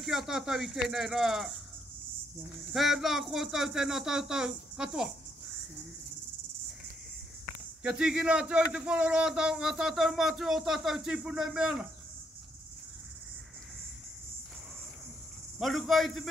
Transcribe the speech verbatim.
Kia tātou I tēnei rā. Hei rā kōtau tēnā tātou katoa. Kia tiki nā te au te kororo ngā tātou mātu o tātou tipu nei meana. Maruka I te